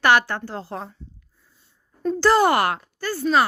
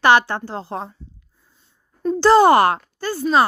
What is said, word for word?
тата твого. Да, ти знав.